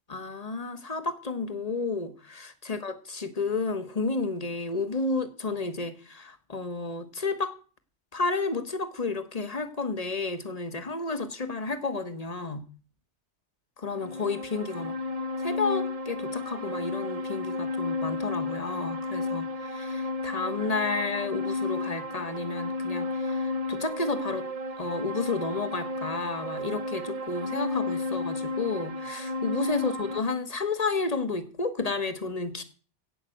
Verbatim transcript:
아 사 박 정도. 제가 지금 고민인 게 오부 저는 이제 어 칠 박 팔 일 뭐 칠 박 구 일 이렇게 할 건데 저는 이제 한국에서 출발을 할 거거든요. 그러면 거의 비행기가 막 새벽에 도착하고 막 이런 비행기가 좀 많더라고요. 그래서 다음날 우붓으로 갈까 아니면 그냥 도착해서 바로 어 우붓으로 넘어갈까 막 이렇게 조금 생각하고 있어 가지고 우붓에서 저도 한 삼사 일 정도 있고 그다음에 저는 기